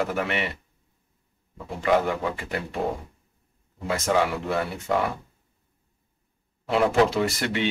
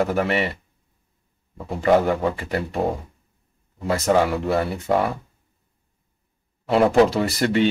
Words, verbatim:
da me, l'ho comprato da qualche tempo, ormai saranno due anni fa, ha una porta U S B